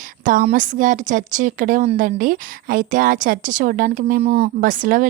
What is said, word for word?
Thomas గారి church ఇక్కడే ఉందండి. అయితే ఆ చర్చ్ చూడడానికి మేము బస్సులో